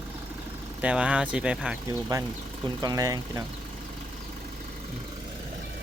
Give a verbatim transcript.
แต่ว่าเฮาสิไปพักอยู่บ้านคุณกองแรงพี่น้อง